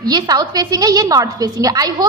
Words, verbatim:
ये south facing है, ये नॉर्थ फेसिंग है। I hope